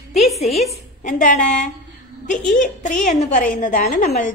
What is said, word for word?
This is എന്താണ്? ഈ three എന്ന് പറയുന്നതാണ് നമ്മൾ